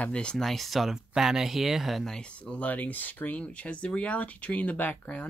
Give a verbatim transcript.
have this nice sort of banner here, her nice loading screen, which has the reality tree in the background.